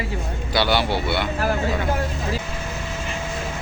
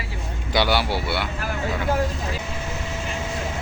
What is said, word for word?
இதால தான் போகுதா?